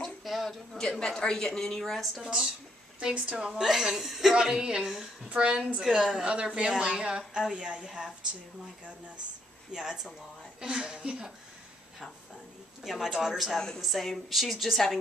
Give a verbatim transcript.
Yeah, I do. Getting back to, are you getting any rest at all? Thanks to my mom and Ronnie and friends and Good. other family, yeah. yeah. Oh yeah, you have to. My goodness. Yeah, it's a lot. So. Yeah. How funny. Yeah, my daughter's having the same. She's just having